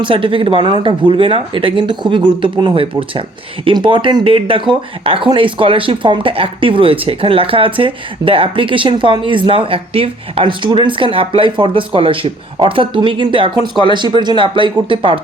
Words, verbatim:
Certificate বানানোটা ভুলবে না, এটা কিন্তু খুবই গুরুত্বপূর্ণ হয়ে পড়ছে। ইম্পর্টেন্ট ডেট দেখো, এখন এই স্কলারশিপ ফর্মটা অ্যাক্টিভ রয়েছে, এখানে লেখা আছে the application form is now active and students can apply for the scholarship. অর্থাৎ তুমি কিন্তু এখন স্কলারশিপের জন্য অ্যাপ্লাই করতে পারছো।